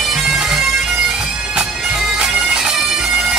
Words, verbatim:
(no speech)